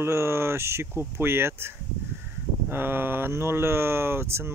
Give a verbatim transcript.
și cu puiet, nu-l țin